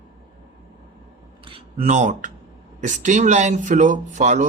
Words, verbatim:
Note: streamline flow follows